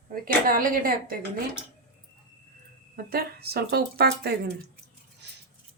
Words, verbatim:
ಅದಕ್ಕೆ ಎರಡು ಆಲೂಗಡ್ಡೆ ಹಾಕ್ತಾಯಿದ್ದೀನಿ ಮತ್ತು ಸ್ವಲ್ಪ ಉಪ್ಪು ಹಾಕ್ತಾಯಿದ್ದೀನಿ.